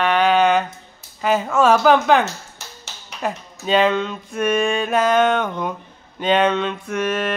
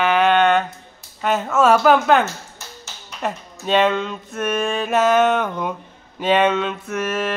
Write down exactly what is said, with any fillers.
还哦，好棒棒！哎，两只老虎，两只。